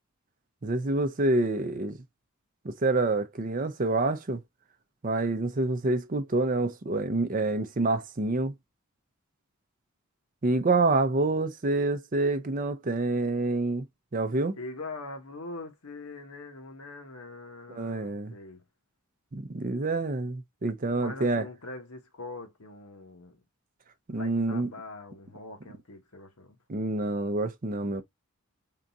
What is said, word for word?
Não sei se você, você era criança, eu acho, mas não sei se você escutou, né? O, o M- é, M C Marcinho. Igual a você, eu sei que não tem. Já ouviu? Igual a você, né? Não, não, não. É, Sei. diz é. Então, Mas tem. assim, um é, Travis Scott, um Black hum, Sabbath, um rock antigo, você gosta não? não, eu gosto não, meu.